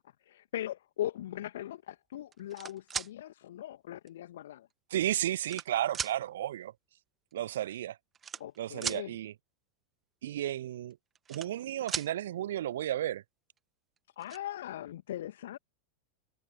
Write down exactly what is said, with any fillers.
Pero, oh, buena pregunta, ¿tú la usarías o no? ¿O la tendrías guardada? Sí, sí, sí, claro, claro, obvio. La usaría, la Ok. usaría. Y, y en junio, a finales de junio lo voy a ver. Ah, interesante.